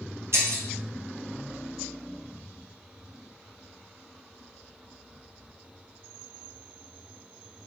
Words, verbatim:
(no speech)